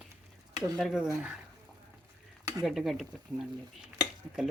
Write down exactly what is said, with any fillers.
తొందరగా గడ్డ కట్టిపోతుందండి అది.